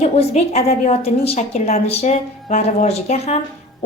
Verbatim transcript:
O'zbek adabiyotining shakllanishi va rivojiga ham